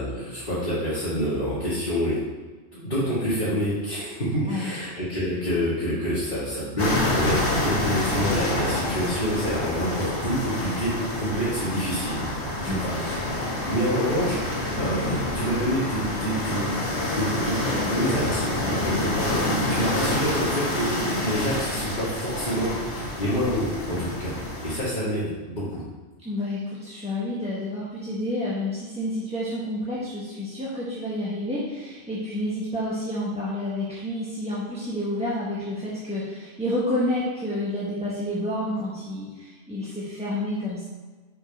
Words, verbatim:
Je crois que la personne en question est d'autant plus fermée que, que, que, que, que ça, ça bloque complètement la, la situation, ça rend encore plus compliqué, complexe et difficile. Tu vois. Mais en revanche, euh, tu vas donner des axes. Tu as rassuré le fait que les axes ne sont pas forcément les moins bons, en tout cas. Et ça, ça m'aide beaucoup. Bah écoute, je suis ravie d'avoir pu t'aider, même si c'est une situation complexe, je suis sûre que tu vas y arriver. Et puis n'hésite pas aussi à en parler avec lui, si en plus il est ouvert avec le fait qu'il reconnaît qu'il a dépassé les bornes quand il, il s'est fermé comme ça.